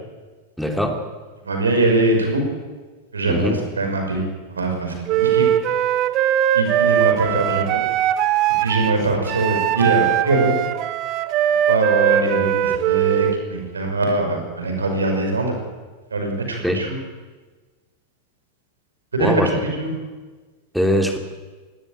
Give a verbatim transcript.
D'accord. On va bien y aller et tout. Mmh J'avoue, c'est mh. quand même un pays qu'on va enfin, c'est magnifique. Il il aimerait pas perdre Japon et puis j'aimerais faire partir aussi, heu, Pérou pour voir, heu, les ruines aztèques, Inca, la cordillère des Andes, faire le Machu OK. Picchu. Tu connais Ouais, le moi, Machu je Picchu? heu, je